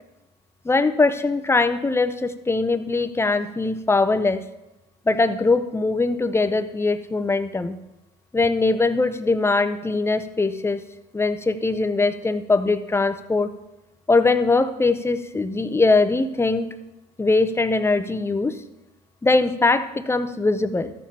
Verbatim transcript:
One person trying to live sustainably can feel powerless, but a group moving together creates momentum. When neighborhoods demand cleaner spaces, when cities invest in public transport, or when workplaces re- uh, rethink waste and energy use, the impact becomes visible.